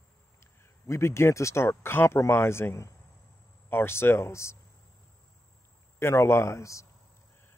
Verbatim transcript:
we begin to start compromising ourselves in our lives.